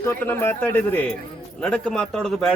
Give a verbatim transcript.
ಮಾತಾಡಿದ್ರಿ ನಡಕ್ ಮಾತಾಡೋದು ಬೇಡ.